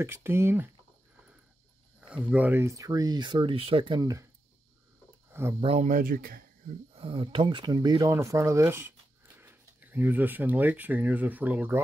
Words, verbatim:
sixteen. I've got a three thirty-second uh, Brown Magic uh, tungsten bead on the front of this. You can use this in lakes, you can use it for little drops.